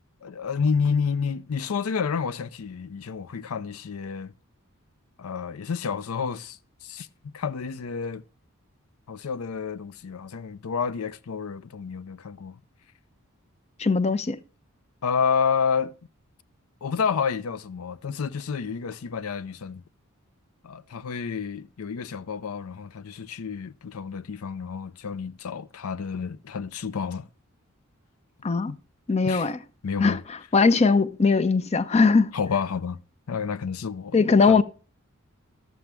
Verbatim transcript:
呃，你你你你你说这个让我想起以前我会看一些，呃，也是小时候是看的一些好笑的东西吧，好像《Dora the Explorer》，不懂你有没有看过？什么东西？呃，我不知道华语叫什么，但是就是有一个西班牙的女生，啊、她会有一个小包包，然后她就是去不同的地方，然后教你找她的她的书包嘛。啊？没有哎，没有吗？完全无没有印象。好吧，好吧，那那可能是我对，我看。可能我